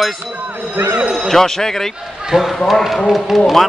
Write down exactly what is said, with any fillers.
Josh Haggerty. One